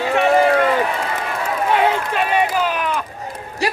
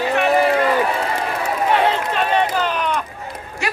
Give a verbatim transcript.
चलेगा, नहीं चलेगा।